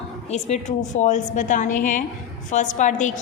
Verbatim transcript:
इस पे true false बताने हैं। फर्स्ट पार्ट देखिए।